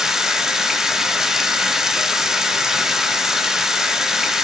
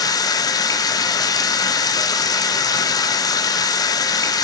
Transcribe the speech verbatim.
(no speech)